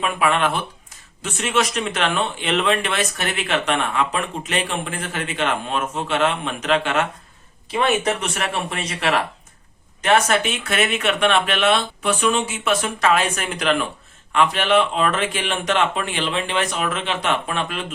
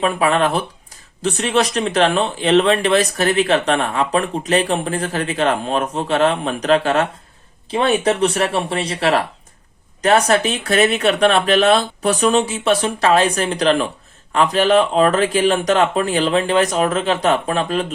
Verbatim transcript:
पण पाहणार आहोत. दुसरी गोष्ट मित्रांनो, एल वन डिव्हाइस खरेदी करताना आपण कुठल्याही कंपनीचं खरेदी करा, मॉर्फो करा, मंत्रा करा किंवा इतर दुसऱ्या कंपनीचे करा, त्यासाठी खरेदी करताना आपल्याला फसवणुकीपासून टाळायचं आहे मित्रांनो. आपल्याला ऑर्डर केल्यानंतर आपण एल वन डिव्हाइस ऑर्डर करता पण आपल्याला